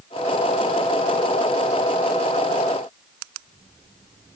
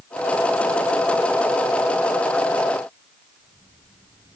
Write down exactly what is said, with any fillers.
(no speech)